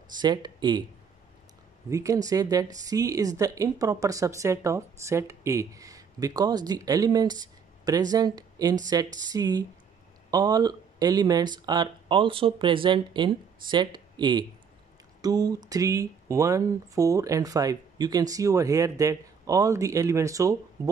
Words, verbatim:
set A. We can say that C is the improper subset of set A because the elements present in set C, all elements are also present in set A. two, three, one, four and five. You can see over here that all the elements, so